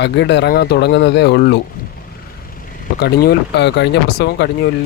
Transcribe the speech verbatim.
അകിട് ഇറങ്ങാൻ തുടങ്ങുന്നതേ ഉള്ളൂ. ഇപ്പോൾ കടിഞ്ഞൂൽ കഴിഞ്ഞ പ്രസവം കടിഞ്ഞൂലിൽ